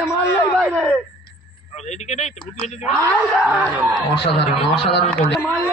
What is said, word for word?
অসাধারণ অসাধারণ